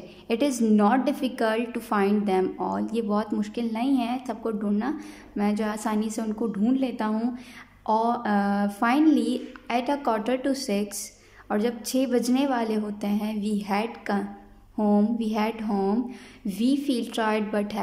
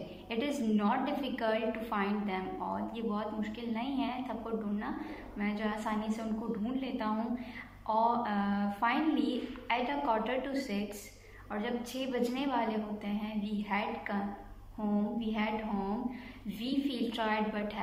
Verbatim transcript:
It is not difficult to find them all, ये बहुत मुश्किल नहीं है सबको ढूंढना, मैं जो आसानी से उनको ढूंढ लेता हूँ। और finally at a quarter to six, और जब छः बजने वाले होते हैं, we had home we had home we feel tired but